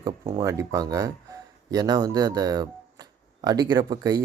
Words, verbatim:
கப்புமாக அடிப்பாங்க. ஏன்னா வந்து அதை அடிக்கிறப்ப கை